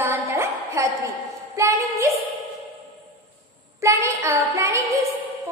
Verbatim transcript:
ಅಂತಾಳೆ ಹೇಳ್ತೀವಿ. Planning is planning planning is